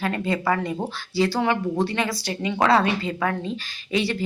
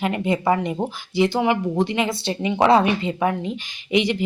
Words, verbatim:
এখানে ভেপার নেব, যেহেতু আমার বহুদিন আগে স্ট্রেটনিং করা, আমি ভেপার নিই। এই যে